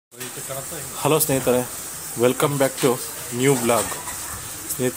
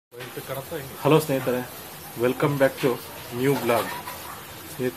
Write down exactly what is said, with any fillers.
Hello ಸ್ನೇಹಿತರೆ, welcome back to new blog.